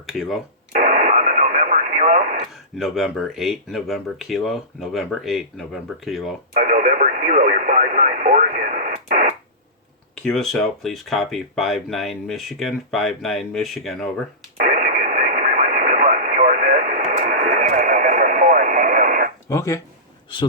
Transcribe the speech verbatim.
Kilo. On the November Kilo? November eight, November Kilo. November eight, November Kilo. On November Kilo, you're five nine Oregon. Q S L, please copy five nine Michigan. five nine Michigan, over. Michigan, thank you very much. Good luck. You are dead. Okay. So